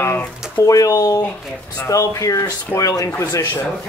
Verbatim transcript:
Um, foil, spell pierce, foil inquisition.